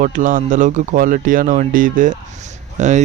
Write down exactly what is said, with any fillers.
ஹோட்டலாம் அந்தளவுக்கு குவாலிட்டியான வண்டி இது.